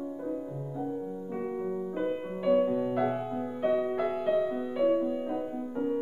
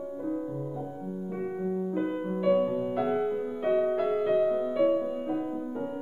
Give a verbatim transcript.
(no speech)